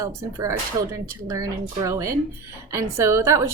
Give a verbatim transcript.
and for our children to learn and grow in. And so that was